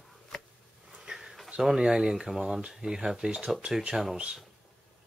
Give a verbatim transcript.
So on the Alien Command you have these top two channels.